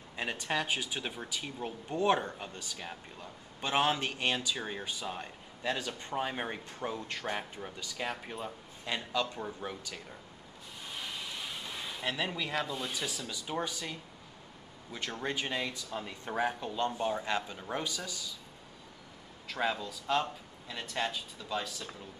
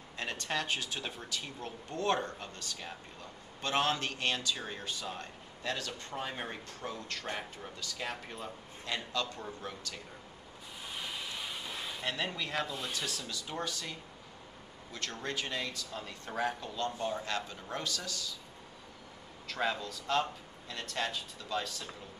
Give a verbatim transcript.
and attaches to the vertebral border of the scapula, but on the anterior side. That is a primary protractor of the scapula and upward rotator. And then we have the latissimus dorsi, which originates on the thoracolumbar aponeurosis, travels up, and attaches to the bicipital